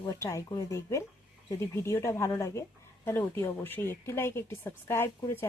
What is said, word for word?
একবার ট্রাই করে দেখবেন। যদি ভিডিওটা ভালো লাগে তাহলে অতি অবশ্যই একটি লাইক, একটি সাবস্ক্রাইব করে